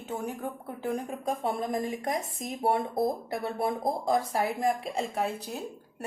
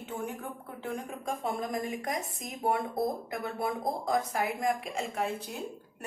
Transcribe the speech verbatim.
tonic group tonic group का formula मैंने लिखा है सी bond O double bond O और साइड में आपके एल्काइल चेन